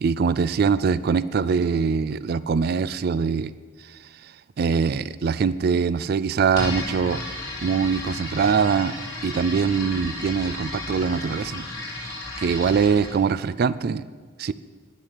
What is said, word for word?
Y como te decía, no te desconectas de, de los comercios, de eh, la gente, no sé, quizá mucho, muy concentrada y también tiene el contacto con la naturaleza, que igual es como refrescante. Sí,